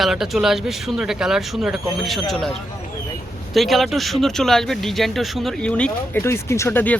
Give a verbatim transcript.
কালারটা চলে আসবে, সুন্দর একটা কালার, সুন্দর একটা কম্বিনেশন চলে আসবে। তো এই কালারটাও সুন্দর চলে আসবে, ডিজাইনটাও সুন্দর ইউনিক। এটাও স্ক্রিনশটটা দিয়ে